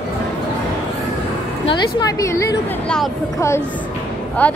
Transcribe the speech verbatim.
Now this might be a little bit loud because